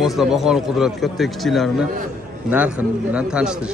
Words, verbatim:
Baholi qudrat katta kichiklarini narxi bilan tanishtirish